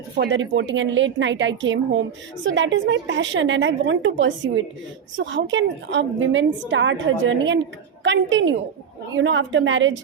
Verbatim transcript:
for the reporting, and late night I came home. So that is my passion and I want to pursue it. So how can a woman start her journey and continue, you know, after marriage?